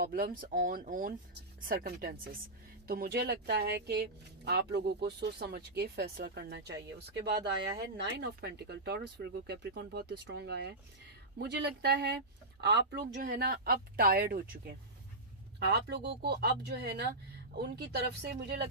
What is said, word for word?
Problems on own circumstances. तो मुझे लगता है कि आप लोगों को सोच समझ के फैसला करना चाहिए। उसके बाद आया है nine of pentacle, taurus, Virgo, Capricorn, बहुत स्ट्रॉन्ग आया है। मुझे लगता है आप लोग जो है ना अब टायर्ड हो चुके हैं। आप लोगों को अब जो है ना उनकी तरफ से मुझे लगता